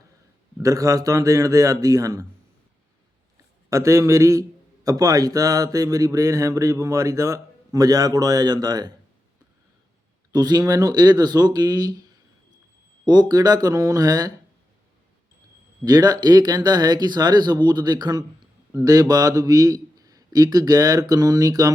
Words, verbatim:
ਦਰਖਾਸਤਾਂ ਦੇਣ ਦੇ ਆਦੀ ਹਨ ਅਤੇ ਮੇਰੀ ਅਪਾਹਜਤਾ ਅਤੇ ਮੇਰੀ ਬ੍ਰੇਨ ਹੈਮਰੇਜ ਬਿਮਾਰੀ ਦਾ ਮਜ਼ਾਕ ਉਡਾਇਆ ਜਾਂਦਾ ਹੈ। ਤੁਸੀਂ ਮੈਨੂੰ ਇਹ ਦੱਸੋ ਕਿ ਉਹ ਕਿਹੜਾ ਕਾਨੂੰਨ ਹੈ ਜਿਹੜਾ ਇਹ ਕਹਿੰਦਾ ਹੈ ਕਿ ਸਾਰੇ ਸਬੂਤ ਦੇਖਣ ਦੇ ਬਾਅਦ ਵੀ ਇੱਕ ਗੈਰ ਕਾਨੂੰਨੀ ਕੰਮ